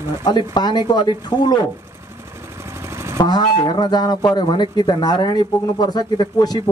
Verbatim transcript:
अलि पानीको अलि ठुलो पहाड हेर्न जानु पर्यो भने कि त नारायणी पुग्नु पर्छ कि त कोशी